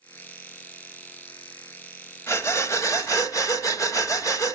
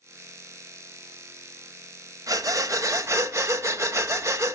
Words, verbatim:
(no speech)